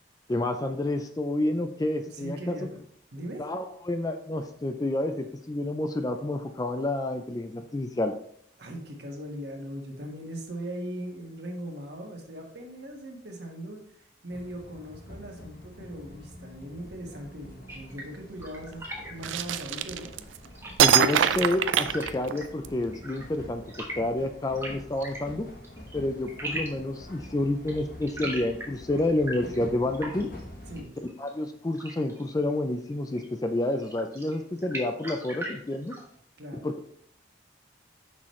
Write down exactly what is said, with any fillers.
¿Qué más, Andrés? ¿Todo bien o qué? Estoy Sí, acá querido. Dime. sentado en la... No, te, te iba a decir que estoy bien emocionado, como enfocado en la inteligencia artificial. Ay, qué casualidad, no. Yo también estoy ahí reengomado. Estoy apenas empezando. Medio conozco el asunto, pero uy, está bien interesante. Yo creo que tú ya vas más avanzado que yo. Pues yo no sé hacia qué área, porque es bien interesante, hacia qué área cada uno está avanzando, pero yo por lo menos hice ahorita una especialidad en Coursera de la Universidad de Vanderbilt. Sí, Hay varios cursos ahí en Coursera buenísimos y especialidades. O sea, esto ya es especialidad por las horas, entiendo, y claro. por